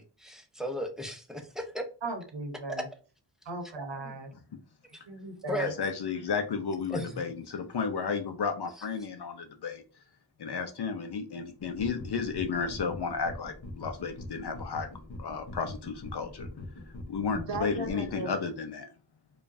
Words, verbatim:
So look, Oh, Jesus. Oh, God. That's right. actually exactly what we were debating, to the point where I even brought my friend in on the debate and asked him, and he and, and his his ignorant self want to act like Las Vegas didn't have a high uh, prostitution culture. We weren't That debating anything doesn't, other than that.